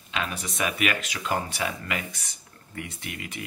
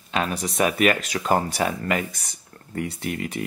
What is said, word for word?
And as I said, the extra content makes these D V Ds